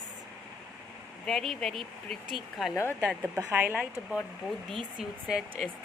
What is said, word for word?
Very very pretty color. That the highlight about both these suit sets is